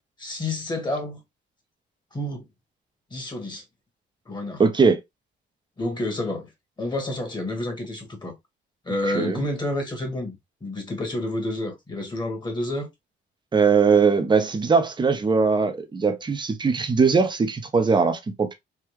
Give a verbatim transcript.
six sept arbres pour dix sur dix. Pour un arbre. Ok. Donc euh, ça va. On va s'en sortir. Ne vous inquiétez surtout pas. Euh, Je... Combien de temps il reste sur cette bombe? Vous n'étiez pas sûr de vos deux heures. Il reste toujours à peu près deux heures? Euh, bah, c'est bizarre parce que là, je vois, il y a plus, c'est plus écrit deux heures, c'est écrit trois heures. Alors, je comprends plus.